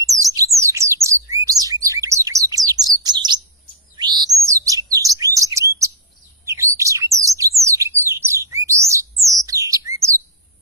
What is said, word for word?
(no speech)